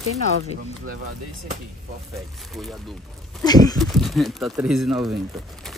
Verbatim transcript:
noventa e nove. Vamos levar desse aqui, Forfex, folha dupla. Tá treze e noventa.